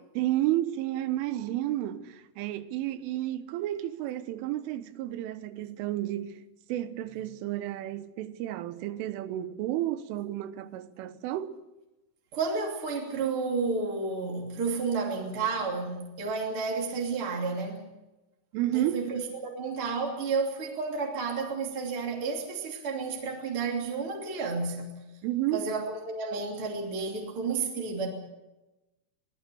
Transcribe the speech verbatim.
Sim, sim, eu imagino. É, e, e como é que foi assim? Como você descobriu essa questão de ser professora especial? Você fez algum curso, alguma capacitação? Quando eu fui pro, pro fundamental, eu ainda era estagiária, né? Eu fui para o Uhum. fundamental e eu fui contratada como estagiária especificamente para cuidar de uma criança, fazer o Uhum. acompanhamento ali dele como escriba.